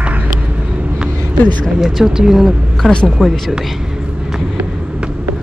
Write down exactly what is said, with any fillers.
どうですか？野鳥という名のカラスの声ですよね。